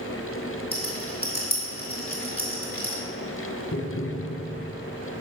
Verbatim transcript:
(no speech)